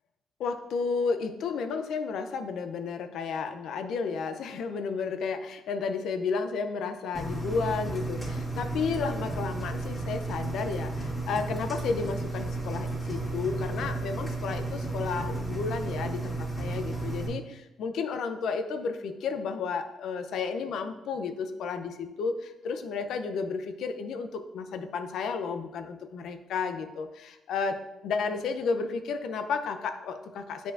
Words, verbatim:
Waktu itu memang saya merasa benar-benar kayak nggak adil ya, saya benar-benar kayak yang tadi saya bilang saya merasa dibuang gitu. Tapi lama-kelamaan sih saya sadar ya, eee, kenapa saya dimasukkan ke sekolah di situ, karena memang sekolah itu sekolah unggulan ya di tempat saya gitu. Jadi mungkin orang tua itu berpikir bahwa, eee, saya ini mampu gitu sekolah di situ, terus mereka juga berpikir ini untuk masa depan saya loh, bukan untuk mereka gitu. Eee, dan saya juga berpikir kenapa kakak waktu kakak saya